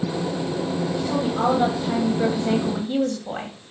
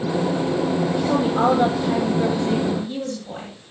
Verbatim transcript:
He told me all about the time he broke his ankle when he was a boy.